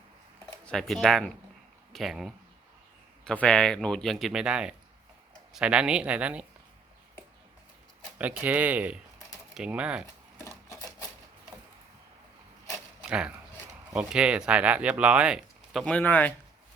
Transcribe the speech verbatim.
ใส่ผิดด้านแข็งกาแฟหนูยังกินไม่ได้ใส่ด้านนี้ใส่ด้านนี้โอเคเก่งมากอ่ะโอเคใส่แล้วเรียบร้อยตบมือหน่อย